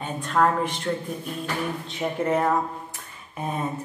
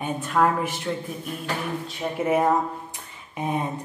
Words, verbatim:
and time-restricted eating. Check it out. And